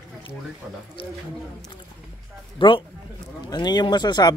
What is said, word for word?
Bro, ano yung masasabi